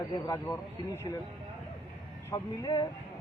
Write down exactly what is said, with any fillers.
রাজবর তিনি ছিলেন, সব মিলে